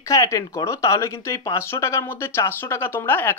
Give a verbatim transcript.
পরীক্ষা অ্যাটেন্ড করো তাহলে কিন্তু এই পাঁচশো টাকার মধ্যে চারশো টাকা তোমরা